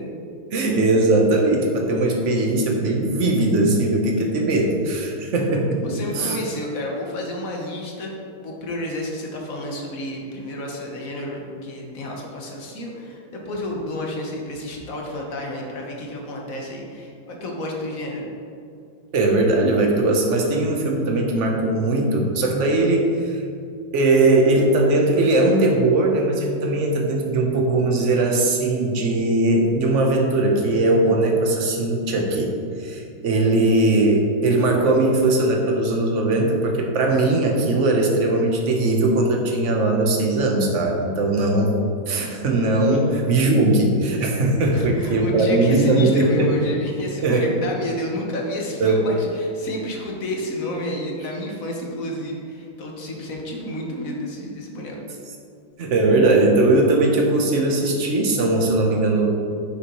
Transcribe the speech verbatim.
Exatamente, para ter uma experiência bem vívida, assim, do que que é ter medo. Você me convenceu, cara. Eu vou fazer uma lista, vou priorizar isso que você tá falando sobre primeiro assédio de gênero que tem relação com assassino. Depois eu dou uma chance aí pra esses tal de fantasma aí pra ver o que que acontece aí. Vai que eu gosto do gênero. É verdade, vai que tu gosta. Mas tem um filme também que marcou muito, só que daí ele, é, ele tá dentro, ele é um terror, né? Mas ele também entra dentro de um pouco, vamos dizer assim, de, de uma aventura, que é o Boneco Assassino Chucky. Ele, ele marcou a minha infância na época dos anos noventa porque para mim aquilo era extremamente terrível quando eu tinha lá meus seis anos, sabe? Então não, não me julgue, porque O para Chuck é mim sinistro também. mesmo, eu já vi esse boneco da medo. Eu nunca vi esse filme, mas sempre escutei esse nome aí, na minha infância, inclusive. Então, tipo, sempre tive muito medo desse, desse boneco. É verdade, então eu também te aconselho a assistir, são, se eu não me engano,